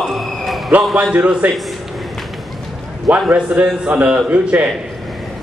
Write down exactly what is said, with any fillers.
Block one zero six. One resident on a wheelchair.